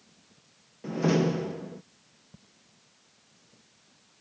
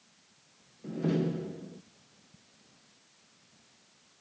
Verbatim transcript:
(no speech)